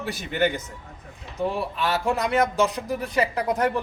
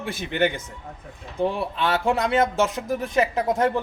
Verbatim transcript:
বেশি বেড়ে গেছে। তো এখন আমি দর্শকদের উদ্দেশ্যে একটা কথাই বলবো,